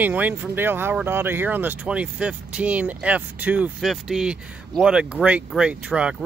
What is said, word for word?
Wayne from Dale Howard Auto here on this twenty fifteen F two fifty. What a great, great truck.